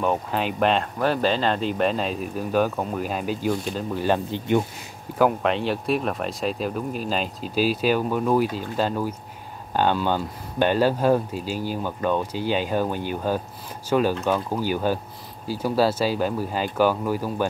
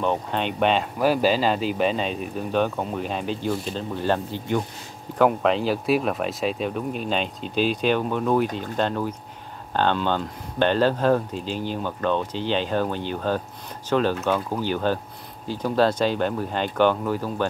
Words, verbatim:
một, hai, ba. Với bể nào thì bể này thì tương đối khoảng mười hai mét vuông cho đến mười lăm mét vuông. Không phải nhất thiết là phải xây theo đúng như này. Chỉ đi theo nuôi thì chúng ta nuôi à, mà bể lớn hơn thì đương nhiên mật độ sẽ dày hơn và nhiều hơn, số lượng con cũng nhiều hơn. Thì chúng ta xây bể mười hai con nuôi trung bình